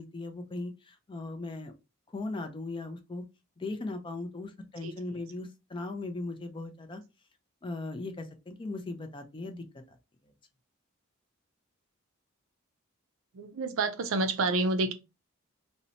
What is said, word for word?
मिलती है वो कहीं अ, मैं खो ना दूँ या उसको देख ना पाऊँ, तो उस जी, टेंशन जी, में भी, जी। उस तनाव में भी मुझे बहुत ज़्यादा अ, ये कह सकते हैं कि मुसीबत आती है, दिक्कत आती है। जी। बिल्कुल इस बात को समझ पा रही हूँ। देखिए